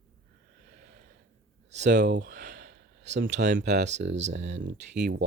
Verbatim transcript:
So, some time passes, and he